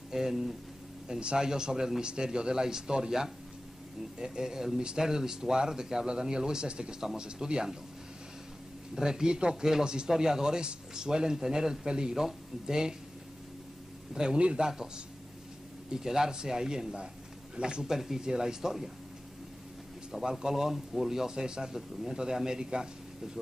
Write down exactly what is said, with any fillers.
en Ensayo sobre el misterio de la historia, el misterio de l'histoire de que habla Daniel Wu es este que estamos estudiando. Repito que los historiadores suelen tener el peligro de reunir datos y quedarse ahí en la, en la superficie de la historia. Cristóbal Colón, Julio César, descubrimiento de América,